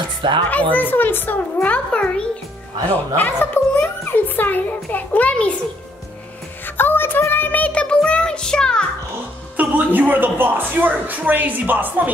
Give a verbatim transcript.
What's that Why one? Why is this one so rubbery? I don't know. It has a balloon inside of it. Let me see. Oh, it's when I made the balloon shop. the, you are the boss. You are a crazy boss. Let me